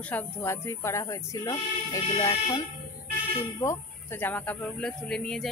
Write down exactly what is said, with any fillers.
সব ধোয়াধুয়ি করা হয়েছিল, এগুলো এখন তুলবো। তো জামা কাপড়গুলো তুলে নিয়ে যাই।